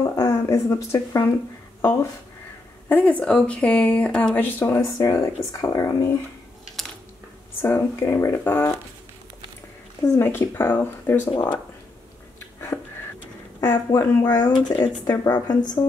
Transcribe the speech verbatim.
um, is lipstick from e l f. I think it's okay. Um, I just don't necessarily like this color on me. So getting rid of that. This is my keep pile. There's a lot. I have Wet n Wild. It's their brow pencil.